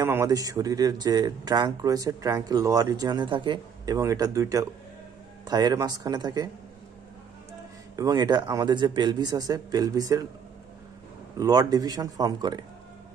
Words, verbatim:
আমাদের শরীরের যে ট্রাঙ্ক রয়েছে, ট্রাঙ্কের লোয়ার রিজিয়নে থাকে এবং এটা দুইটা থাইয়ের মাঝখানে থাকে এবং এটা আমাদের যে পেলভিস আছে, পেলভিসের লোয়ার ডিভিশন ফর্ম করে।